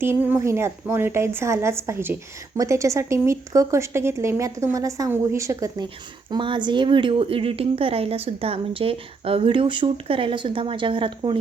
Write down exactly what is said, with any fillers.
तीन महिन्यात मॉनिटाईज झालाच पाहिजे. मग त्याच्यासाठी मी इतकं कष्ट घेतलं आहे, मी आता तुम्हाला सांगूही शकत नाही. माझे व्हिडिओ एडिटिंग करायलासुद्धा म्हणजे व्हिडिओ शूट करायलासुद्धा माझ्या घरात कोणी